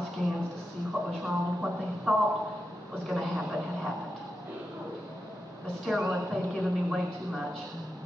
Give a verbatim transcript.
scans to see what was wrong, and what they thought was going to happen had happened. The steroids, they'd given me way too much.